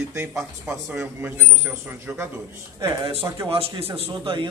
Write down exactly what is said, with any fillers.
e tem participação em algumas negociações de jogadores. É, só que eu acho que esse assunto ainda